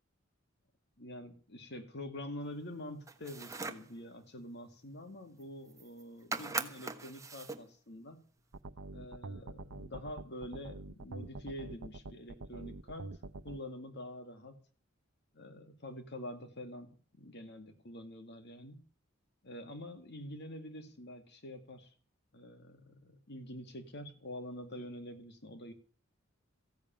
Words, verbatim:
Yani şey programlanabilir mantık devresi diye açalım aslında ama bu bir elektronik kart aslında. Daha böyle modifiye edilmiş bir elektronik kart. Kullanımı daha rahat. Fabrikalarda falan genelde kullanıyorlar yani. Ama ilgilenebilirsin. Belki şey yapar. İlgini çeker. O alana da yönelebilirsin. O da